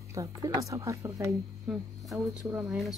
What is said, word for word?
طيب فين أصعب حرف الغين؟ أول صورة معانا